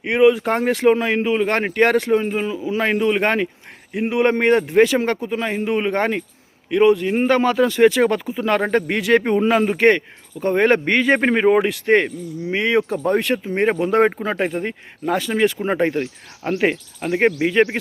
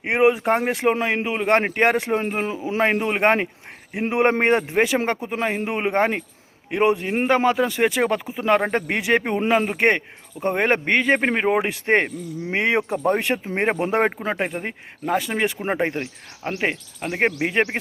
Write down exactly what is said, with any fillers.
ఈరోజు కాంగ్రెస్లో ఉన్న హిందువులు కానీ, టీఆర్ఎస్లో హిందువులు ఉన్న హిందువులు కానీ, హిందువుల మీద ద్వేషం కక్కుతున్న హిందువులు కానీ ఈరోజు ఇంత మాత్రం స్వేచ్ఛగా బతుకుతున్నారంటే బీజేపీ ఉన్నందుకే. ఒకవేళ బీజేపీని మీరు ఓడిస్తే మీ యొక్క భవిష్యత్తు మీరే బొందబెట్టుకున్నట్టు అవుతుంది, నాశనం చేసుకున్నట్టు అవుతుంది అంతే. అందుకే బీజేపీకి